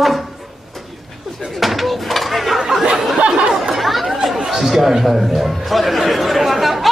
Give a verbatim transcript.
She's going home now.